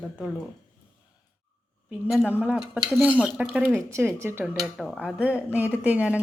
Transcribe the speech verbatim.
പറ്റത്തുള്ളൂ. പിന്നെ നമ്മൾ അപ്പത്തിന് മുട്ടക്കറി വെച്ച് വെച്ചിട്ടുണ്ട് കേട്ടോ. അത് നേരത്തെ ഞാൻ